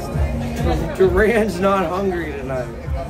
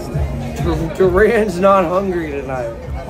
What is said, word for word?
Duran's not hungry tonight.